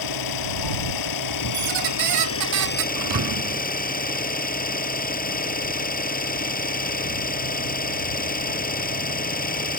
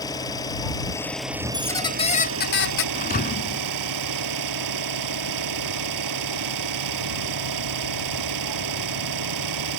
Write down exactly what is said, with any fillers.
(no speech)